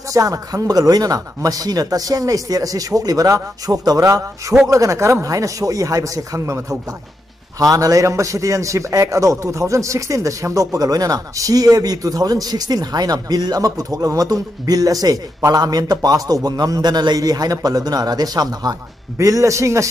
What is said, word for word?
चाना खंगबग लोइनना मसीना तसेंगना स्टेट असे सोकलिबरा सोकतबरा सोकलगना करम हाइना सोई हाइबसे खंगबा मथौ ताइ हाना लेरंब सिटीजनशिप एक्ट अदो two thousand sixteen the सेमदोकपग लोइनना C A B two thousand sixteen हाइना bill अमा पुथोकलब मतुंग बिल असे पार्लियामेंट पास तौब ngamdana लेरि हाइना पल्लदुना राधेश्यामना हाइ बिल असिंग